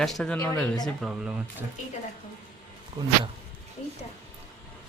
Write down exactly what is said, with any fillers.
গ্যাসটার জন্য আমাদের বেশি প্রবলেম হচ্ছে। এইটা দেখো, কোনটা? এইটা